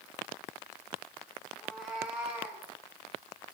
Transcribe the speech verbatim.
(no speech)